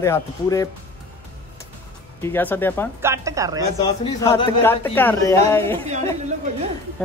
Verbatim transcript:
ਹੱਥ ਪੂਰੇ ਕੀ ਕਹਿ ਸਕਦੇ ਆਪਾਂ ਕੱਟ ਕਰ ਰਿਹਾ, ਮੈਂ ਦੱਸ ਨਹੀਂ ਸਕਦਾ, ਕੱਟ ਕਰ ਰਿਹਾ ਹੈ।